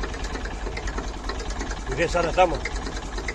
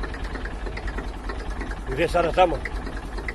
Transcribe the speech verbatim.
Udah sana sama.